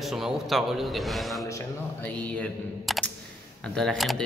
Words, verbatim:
Eso me gusta, boludo, que me vengan leyendo ahí en, a toda la gente